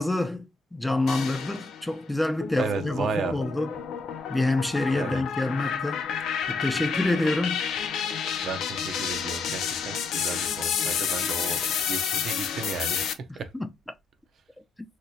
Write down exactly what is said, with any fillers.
canlandırdık. Çok güzel bir tef- Evet, tevafuk bayağı. oldu. Bir hemşeriye Evet. denk gelmekte. E, Teşekkür ediyorum. Ben teşekkür ediyorum. Gerçekten güzel bir konuşmaydı. Ben de o geçmişe gittim yani.